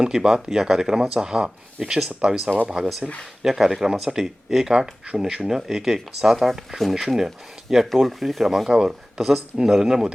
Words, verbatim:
मन की बात या कार्यक्रमाचा हा एकशे सत्तावीसावा भाग असेल. या कार्यक्रमासाठी एक आठ शून्य शून्य एक एक सात आठ शून्य शून्य या टोल फ्री क्रमांकावर तसंच नरेंद्र मोदी